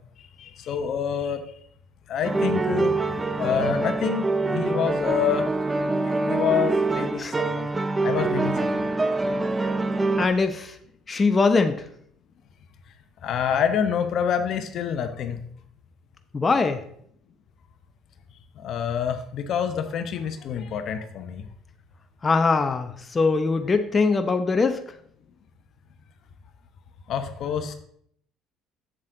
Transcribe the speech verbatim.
So uh, I think uh, uh, nothing. He was uh, he was dating someone. I was dating someone. And if she wasn't, Uh, I don't know. Probably still nothing. why? Uh, because the friendship is too important for me. Ah, so you did think about the risk? Of course,